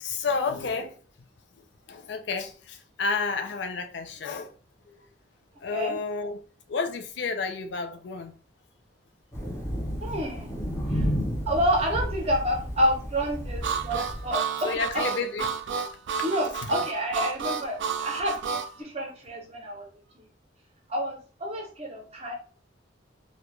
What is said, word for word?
So, okay, okay. Uh, I have another question. Okay. Um, what's the fear that you've outgrown? Hmm. Well, I don't think I've, I've outgrown this, but uh, So you're okay. still a baby? No, okay. I, I remember I had different fears when I was a kid. I was always scared of height.